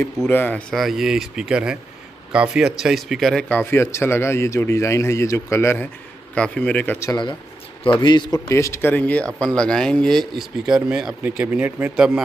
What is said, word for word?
पूरा ऐसा ये स्पीकर है, काफ़ी अच्छा स्पीकर है, काफ़ी अच्छा लगा। ये जो डिज़ाइन है, ये जो कलर है, काफ़ी मेरे को अच्छा लगा। तो अभी इसको टेस्ट करेंगे अपन, लगाएंगे स्पीकर में अपने कैबिनेट में, तब मैं